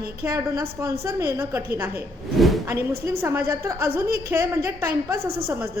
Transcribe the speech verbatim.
खेळाडूंना स्पॉन्सर मिळणं कठीण आहे आणि मुस्लिम समाजात तर अजूनही खेळ म्हणजे टाइमपास असं समजलं